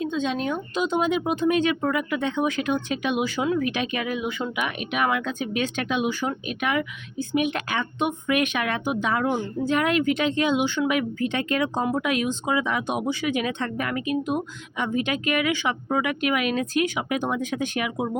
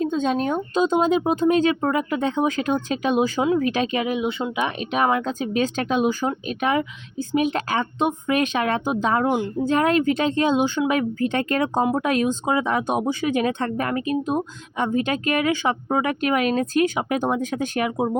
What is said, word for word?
কিন্তু জানিও। তো তোমাদের প্রথমেই যে প্রোডাক্টটা দেখাবো সেটা হচ্ছে একটা লোশন, ভিটা কেয়ারের লোশনটা। এটা আমার কাছে বেস্ট একটা লোশন। এটার স্মেলটা এত ফ্রেশ আর এত দারুণ। যারা এই ভিটা কেয়ার লোশন বা ভিটা কেয়ারের কম্বোটা ইউজ করে তারা তো অবশ্যই জেনে থাকবে। আমি কিন্তু ভিটা কেয়ারের সব প্রোডাক্ট এবার এনেছি, সবটাই তোমাদের সাথে শেয়ার করব।